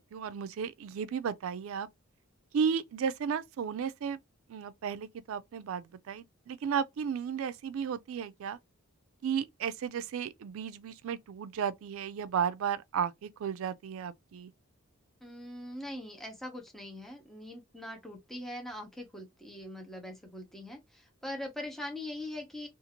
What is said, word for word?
और मुझे ये भी बताइए आप कि जैसे ना सोने से उम, पहले की तो आपने बात बताई, लेकिन आपकी नींद ऐसी भी होती है क्या कि ऐसे जैसे बीच-बीच में टूट जाती है या बार-बार आँखें खुल जाती हैं आपकी? उम, नहीं, ऐसा कुछ नहीं है। नींद ना टूटती है, ना आँखें खुलती मतलब ऐसे खुलती हैं। पर परेशानी यही है कि